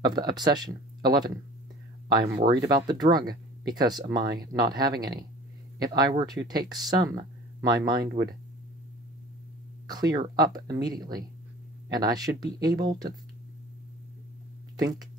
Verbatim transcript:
of the obsession. eleven. I am worried about the drug because of my not having any. If I were to take some, my mind would clear up immediately, and I should be able to think